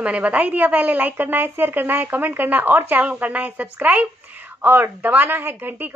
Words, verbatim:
मैंने बता ही दिया पहले, लाइक करना है, शेयर करना है, कमेंट करना है और चैनल को करना है सब्सक्राइब और दबाना है घंटी को।